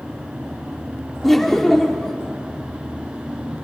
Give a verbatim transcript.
(no speech)